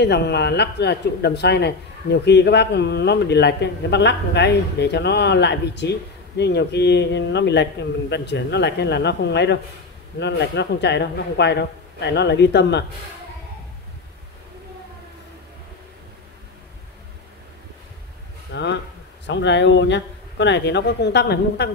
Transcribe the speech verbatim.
Dòng lắc trụ đầm xoay này nhiều khi các bác nó bị lệch ấy, các bác lắc một cái để cho nó lại vị trí, nhưng nhiều khi nó bị lệch, mình vận chuyển nó lệch nên là nó không ấy đâu, nó lệch nó không chạy đâu, nó không quay đâu, tại nó là đi tâm mà. Đó, sóng radio nhá. Con này thì nó có công tắc này, công tắc